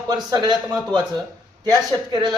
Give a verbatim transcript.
पण सगळ्यात महत्त्वाचं त्या शेतकऱ्याला